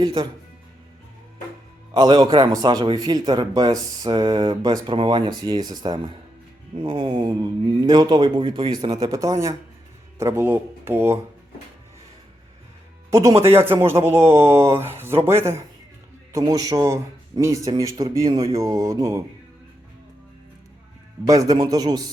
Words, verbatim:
фільтр. Але окремо сажевий фільтр без, без промивання всієї системи. Ну, не готовий був відповісти на те питання. Треба було по... подумати, як це можна було зробити. Тому що місця між турбіною, ну, без демонтажу